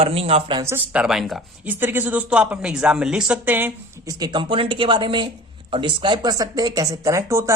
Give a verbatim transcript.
Burning of Francis turbine का। इस तरीके से दोस्तों आप अपने एग्जाम में लिख सकते हैं, इसके कंपोनेंट के बारे में और डिस्क्राइब कर सकते हैं कैसे कनेक्ट होता है।